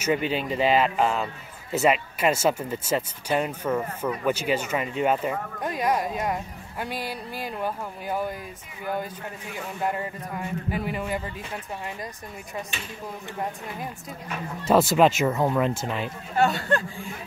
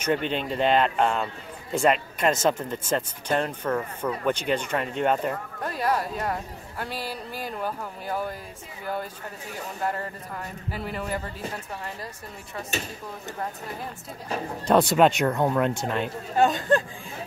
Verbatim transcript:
Contributing to that, um, is that kind of something that sets the tone for, for what you guys are trying to do out there? Oh yeah, yeah. I mean, me and Wilhelm, we always we always try to take it one batter at a time, and we know we have our defense behind us, and we trust the people with their bats in their hands too. Tell us about your home run tonight. Oh.